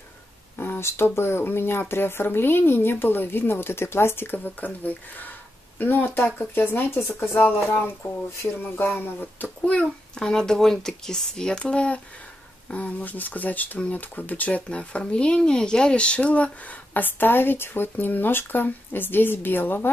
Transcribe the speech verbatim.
чтобы у меня при оформлении не было видно вот этой пластиковой канвы. Но так как я, знаете, заказала рамку фирмы Gamma вот такую, она довольно-таки светлая, можно сказать, что у меня такое бюджетное оформление, я решила оставить вот немножко здесь белого.